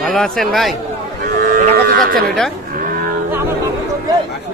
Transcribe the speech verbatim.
ভালো আছেন ভাই? এটা কত চাচ্ছেন? এটা